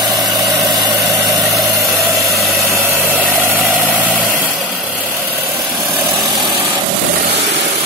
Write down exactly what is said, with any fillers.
(no speech)